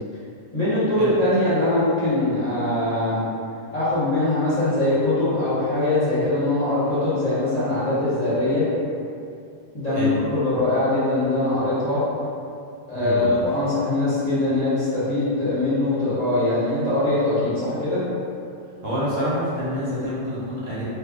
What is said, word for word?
منه الطرق حلو. التانية اللي انا ممكن آه، اخد منها مثلا زي كتب او حاجات زي كده، ان انا اقرا كتب زي مثلا العادات الذرية. ده من حلو. الكتب الرائعة جدا اللي انا قريتها. حلو آه، قوي. وانصح الناس جدا ان هي تستفيد منه وتقراه. يعني انت قريته اكيد، صح كده؟ هو انا بصراحه اكتر ناس اللي هي ممكن اكون قريت